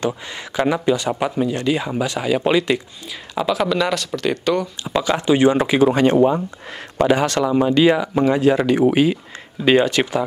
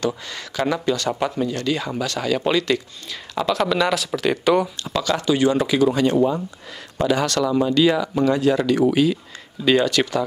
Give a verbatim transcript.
karena filsafat menjadi hamba sahaya politik. Apakah benar seperti itu? Apakah tujuan Roky Gerung hanya uang? Padahal selama dia mengajar di U I, dia ciptakan